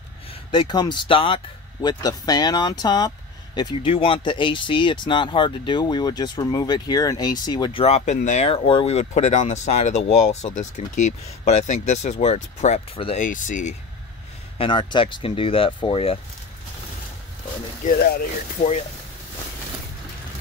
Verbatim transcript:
They come stock with the fan on top. If you do want the A C, it's not hard to do. We would just remove it here and A C would drop in there, or we would put it on the side of the wall so this can keep. But I think this is where it's prepped for the A C. And our techs can do that for you. Let me get out of here for you.